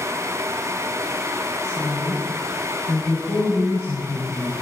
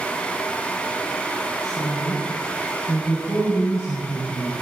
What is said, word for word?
So, twenty-four minutes.